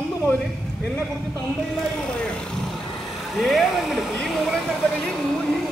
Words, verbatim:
അന്ന് മുതൽ എന്നെ കുറിച്ച് തന്തയിലായി പറയുകയാണ്. ഏതെങ്കിലും ഈ മൂലം ഈ